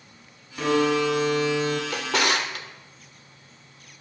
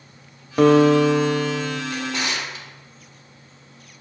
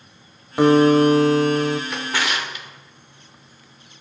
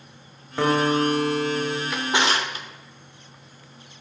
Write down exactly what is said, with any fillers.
(no speech)